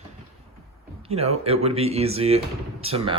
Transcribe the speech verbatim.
you know, it would be easy to mount